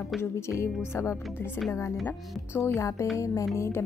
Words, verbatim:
आपको जो भी चाहिए वो सब आप उधर से लगा लेना। तो यहाँ पे मैंने